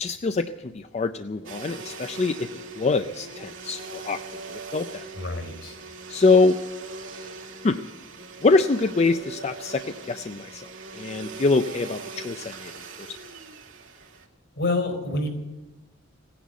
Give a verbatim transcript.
just feels like it can be hard to move on, especially if it was tense or awkward or it felt that way. Right. So, hmm, what are some good ways to stop second guessing myself and feel okay about the choice I made in the first place? Well, when you